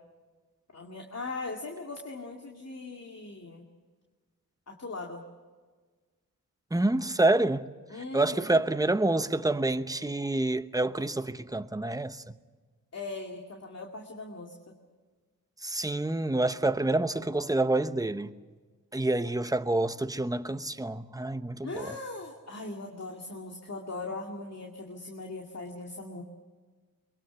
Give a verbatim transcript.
A minha... Ah, eu sempre gostei muito de Atolado. Hum, sério? Eu acho que foi a Uhum. primeira música também que é o Christopher que canta, né? Essa? É, ele canta a maior parte da música. Sim, eu acho que foi a primeira música que eu gostei da voz dele. E aí eu já gosto de Una Canción. Ai, muito boa. Ai, eu adoro essa música, eu adoro a harmonia que a Dulce Maria faz nessa música.